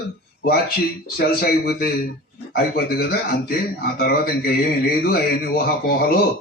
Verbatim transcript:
వాచి cells అయిపోతే అయిపోద్ది కదా, అంతే. ఆ తర్వాత ఇంకా ఏమీ లేదు, అవన్నీ ఊహాపోహలు.